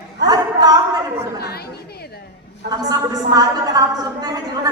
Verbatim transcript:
हर काम में रिपोर्ट बनाते हैं। हम सब स्मारक अगर आप सुनते हैं जीवन